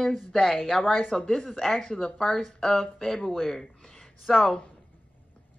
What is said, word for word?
Wednesday. All right, so this is actually the first of February. So